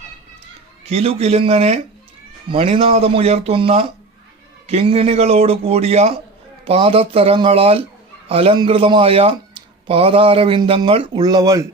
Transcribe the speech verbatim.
കിലുകിലുങ്ങനെ മണിനാദമുയർത്തുന്ന കിങ്ങിണികളോട് കൂടിയ പാദത്തരങ്ങളാൽ അലങ്കൃതമായ പാദാരവിന്ദങ്ങൾ ഉള്ളവൾ.